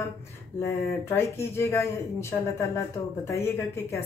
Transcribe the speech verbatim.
try कीजिएगा इंशाल्लाह ताला, तो बताइएगा कि कैसा